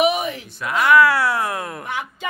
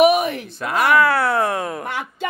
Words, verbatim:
ơi. Sao? Bạc